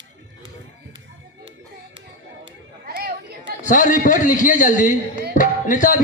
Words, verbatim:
sir report लिखिए जल्दी, नहीं तो